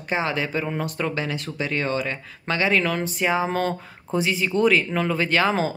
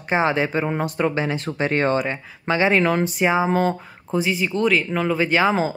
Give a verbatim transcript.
accade per un nostro bene superiore. Magari non siamo così sicuri, non lo vediamo